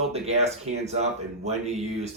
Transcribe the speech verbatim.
Fill the gas cans up and when you use